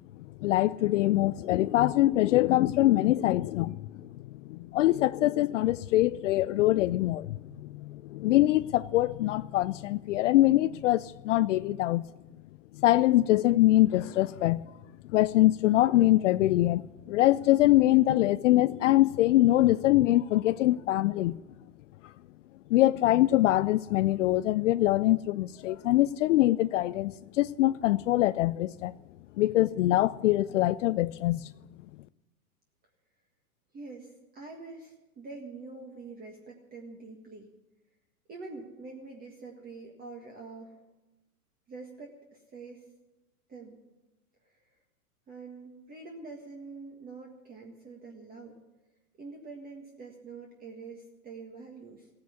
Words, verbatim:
Life today moves very fast and pressure comes from many sides now. Only success is not a straight ra- road anymore. We need support, not constant fear, and we need trust, not daily doubts. Silence doesn't mean disrespect. Questions do not mean rebellion. Rest doesn't mean the laziness, and saying no doesn't mean forgetting family. We are trying to balance many roles and we are learning through mistakes, and we still need the guidance, just not control at every step. Because love feels lighter with trust. Yes, I wish they knew we respect them deeply. Even when we disagree or uh, respect says them. And freedom doesn't not cancel the love. Independence does not erase their values.